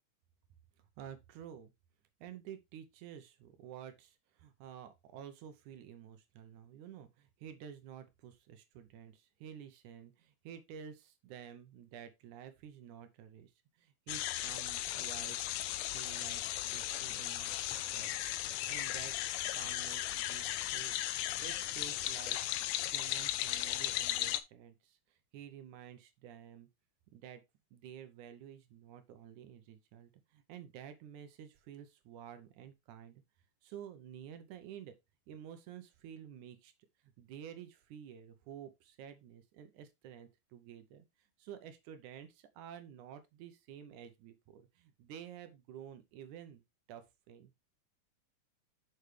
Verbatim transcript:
Uh, true, and they teaches what's uh, also feel emotional now. You know, he does not push students. He listen. He tells them that life is not a race. His calm voice feel like safety in itself, and that calmness gives hope. It feels like someone finally understands. He reminds them that their value is not only in result, and that message feels warm and kind. So near the end, emotions feel mixed. There is fear, hope, sadness, and strength together. So students are not the same as before. They have grown even tough pain.